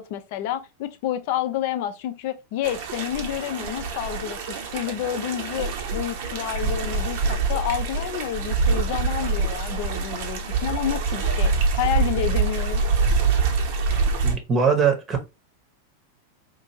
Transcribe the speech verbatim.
mesela üç boyutu algılayamaz. Çünkü y eksenini göremiyor. Nasıl algılasın? Şimdi dördüncü boyut varlığını duysak da algılayamıyoruz. Mesela zaman diyor ya dördüncü boyut için. Ama nasıl bir şey? Hayal bile edemiyoruz. Bu arada